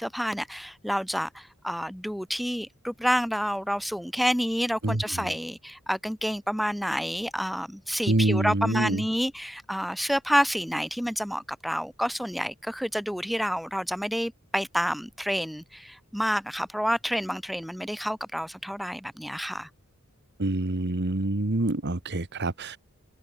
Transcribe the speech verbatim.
สื้อผ้าเนี่ยเราจะอ่าดูที่รูปร่างเราเราสูงแค่นี้เราอืควรจะใส่มอ่ากางเกงประมาณไหนอ่าสีอืผิวเราประมาณนี้มอ่าเสื้อผ้าสีไหนที่มันจะเหมาะกับเราก็ส่วนใหญ่ก็คือจะดูที่เราเราจะไม่ได้ไปตาม trend มากอะค่ะเพราะว่า trend บาง trend มันไม่ได้เข้ากับเราสักเท่าไรแบบเนี้ยค่ะ อืมโอเคครับ